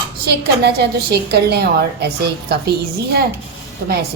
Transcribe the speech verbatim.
shake करना चाहें तो शेक कर लें और ऐसे काफ़ी इजी है, तो मैं ऐसे